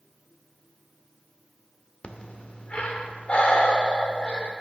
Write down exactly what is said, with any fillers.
(no speech)